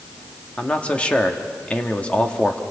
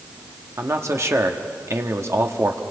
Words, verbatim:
I'm not so sure. Amory was all for